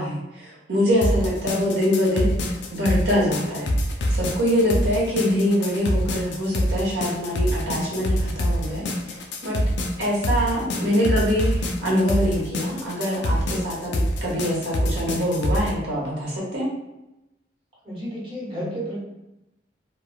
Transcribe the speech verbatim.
मुझे ऐसा लगता है वो दिन ब दिन बढ़ता जाता है। सबको ये लगता है कि नहीं, बड़े होकर हो सकता है शायद हमारी अटैचमेंट खत्म हो जाए, बट ऐसा मैंने कभी अनुभव नहीं किया। अगर आपके साथ अभी कभी ऐसा कुछ अनुभव हुआ है तो आप बता सकते हैं? जी देखिए, घर के प्रति